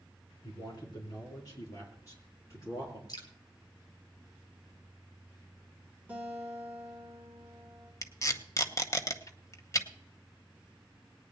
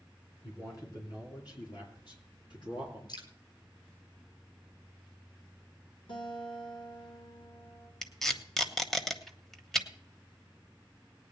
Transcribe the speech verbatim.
He wanted the knowledge he lacked to draw on.